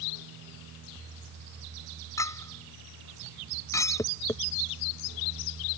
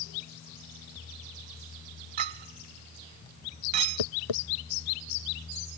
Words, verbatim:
(no speech)